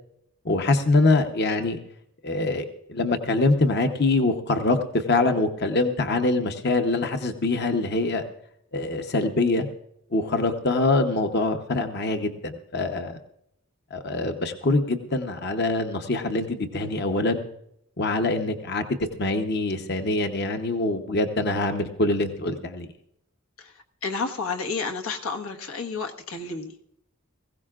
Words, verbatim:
وحاسس إن أنا يعني آآ لمّا اتكلّمت معاكِ وخرّجت فعلًا واتكلّمت عن المشاعر اللي أنا حاسس بيها اللي هي آآ سلبية وخرّجتها، الموضوع فرق معايا جدًا. ف آآ باشكرِك جدًا على النصيحة اللي أنتِ اديتيهاني أولًا، وعلى إنِّك قعدتِ تسمعيني ثانيًا يعني، وبجد أنا هاعمل كل اللي أنتِ قُلتِ عليه. العفو على إيه، أنا تحت أمرك في أي وقت كلمني.